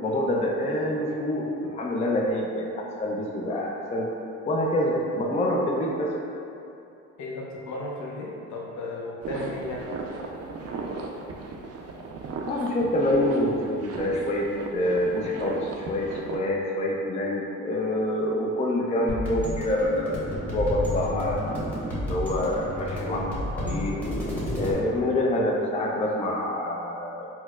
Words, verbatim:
الموضوع ده بقى له شهور، والحمد لله النتايج بقت أحسن، جسمي بقى أحسن، وهكذا. باتمرّن في البيت بس. ايه ده، بتتمرن في البيت؟ طب آه، وبتعمل ايه يعني؟ آه، شوية تمارين خفيفة، شوية push ups، شوية squat، شوية plank، آآ وكل كام يوم كده مثلًا في الأسبوع باطلع اللي هو أتمشى مع أصحابي، آآ من غير هدف. ساعات باسمع